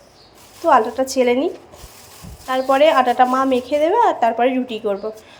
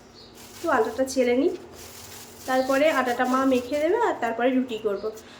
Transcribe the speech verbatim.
তো আটাটা ছেলে নিই, তারপরে আটাটা মা মেখে দেবে আর তারপরে রুটি করব।